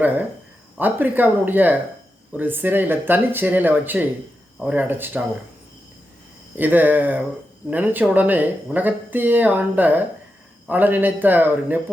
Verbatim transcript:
ஆப்பிரிக்காவினுடைய ஒரு சிறையில் தனிச்சிறையில் வச்சு அவரை அடைச்சிட்டாங்க. இதை நினச்ச உடனே உலகத்தையே ஆண்ட ஆள நினைத்த ஒரு நெப்போ